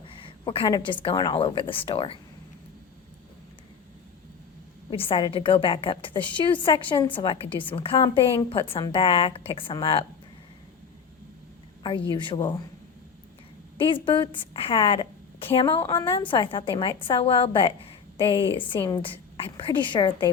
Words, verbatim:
we're kind of just going all over the store. We decided to go back up to the shoe section so I could do some comping, put some back, pick some up. Our usual. These boots had camo on them, so I thought they might sell well, but they seemed, I'm pretty sure they